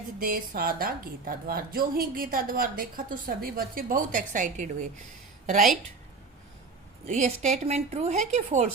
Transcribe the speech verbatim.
दे सादा गीता द्वार। जो ही गीता द्वार देखा तो सभी बच्चे बहुत एक्साइटेड हुए, राइट। ये स्टेटमेंट ट्रू है कि फॉल्स